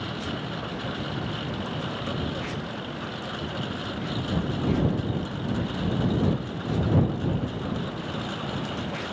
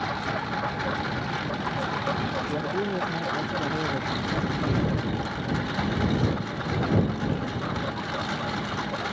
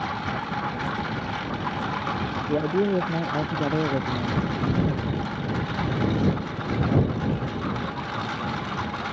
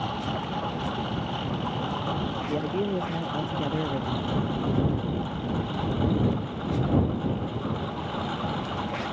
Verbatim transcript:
Yeah, being with my all together with my family.